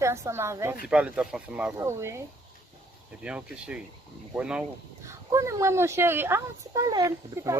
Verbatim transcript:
ensemble avec. Donc tu parles de ensemble avec. Oui. Eh bien, ok chérie. Connais-vous? Connais-moi mon chéri. Ah, on t'y parle.